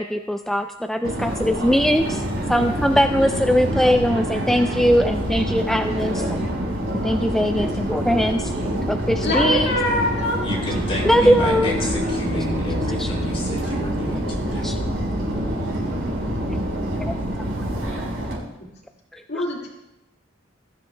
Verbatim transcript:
people's thoughts, but I discussed it as meetings. So I'm gonna come back and listen to the replay. I'm gonna say thank you and thank you, Atlas. And thank you, Vegas, and your friends, Coach Fish Lee. You can thank Love me you. by executing everything you said you were going to this.